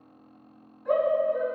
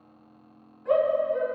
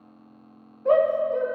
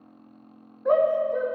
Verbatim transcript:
(no speech)